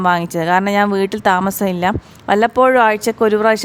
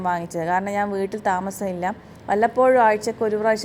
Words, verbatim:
വാങ്ങിച്ചത്. കാരണം ഞാൻ വീട്ടിൽ താമസമില്ല, വല്ലപ്പോഴും ആഴ്ചക്ക് ഒരു പ്രാവശ്യം